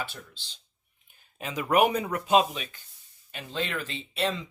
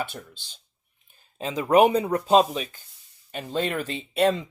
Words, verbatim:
matters, and the Roman Republic, and later the Empire,